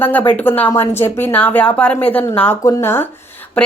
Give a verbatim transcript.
పెట్టుకుందాము అని చెప్పి నా వ్యాపారం మీద నాకున్న